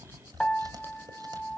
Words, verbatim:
(no speech)